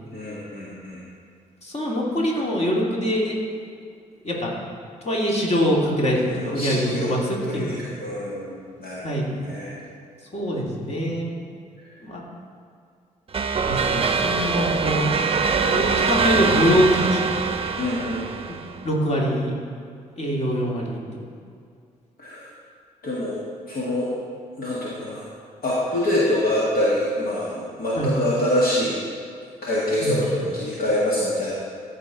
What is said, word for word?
うんうんうん。その残りの余力で、やっぱ、とはいえ市場を拡大とか売り上げを伸ばすっていう。はい。そうですね。まあ、そうですね。その、どっちかというと雇用的ろく割、営業よん割っていう。でも、その、なんていうかな、アップデートがあったり、まあ、全はい。く新しい会計ソはい。フトに切り替えますみたいな